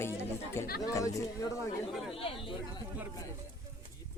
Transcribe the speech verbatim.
പൈലിക്കൽ കല്ല്.